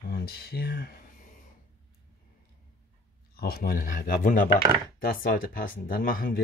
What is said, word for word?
Und hier auch neun Komma fünf. Ja, wunderbar. Das sollte passen. Dann machen wir